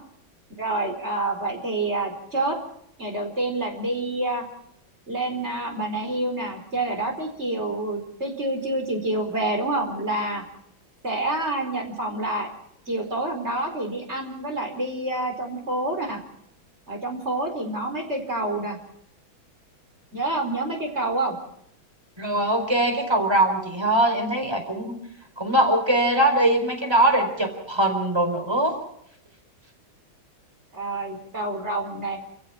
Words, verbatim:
Rồi, à, vậy thì à, chốt ngày đầu tiên là đi à, lên à, Bà Nà Hills nè, chơi ở đó tới chiều, tới trưa trưa chiều chiều về đúng không? Là sẽ nhận phòng lại. Chiều tối hôm đó thì đi ăn với lại đi uh, trong phố nè. Ở trong phố thì ngó mấy cây cầu nè. Nhớ không? Nhớ mấy cây cầu không? Rồi ok, cái cầu rồng chị ơi, em thấy cũng cũng là ok đó, đi mấy cái đó để chụp hình đồ nữa. Rồi cầu rồng này,